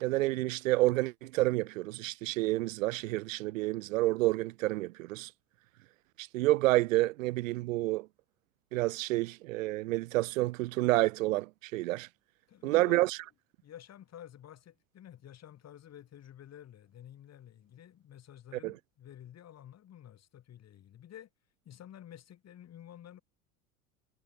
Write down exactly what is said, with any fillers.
Ya da ne bileyim işte organik tarım yapıyoruz. İşte şey evimiz var, şehir dışında bir evimiz var. Orada organik tarım yapıyoruz. İşte yogaydı, ne bileyim bu biraz şey e, meditasyon kültürüne ait olan şeyler. Tabii Bunlar biraz şu- yaşam tarzı bahsettiklerin, evet, yaşam tarzı ve tecrübelerle, deneyimlerle ilgili mesajların evet, verildiği alanlar bunlar statüyle ilgili. Bir de insanlar mesleklerinin ünvanlarını